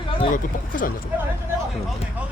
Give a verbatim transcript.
이거 또 뻑뻑하지 않냐 좀?